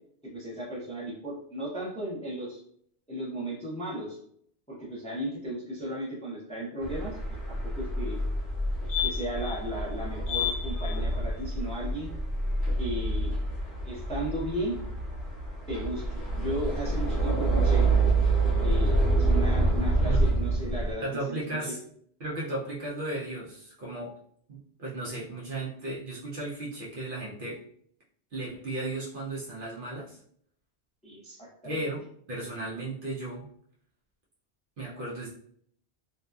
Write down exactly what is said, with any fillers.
que pues esa persona le importa, no tanto en, en los, en los momentos malos, porque pues alguien que te busque solamente cuando está en problemas, pues tampoco es que, que sea la, la, la mejor compañía para ti, sino alguien que estando bien te busque. Yo hace mucho tiempo escuché eh, es una, una frase, no sé, la verdad. Tú aplicas, creo que tú aplicas lo de Dios, como, pues no sé, mucha gente, yo escucho el cliché que la gente le pide a Dios cuando están las malas, pero personalmente yo me acuerdo es